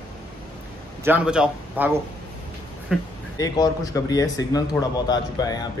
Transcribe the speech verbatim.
जान बचाओ, भागो। एक और खुशखबरी है, सिग्नल थोड़ा बहुत आ चुका है यहाँ पे।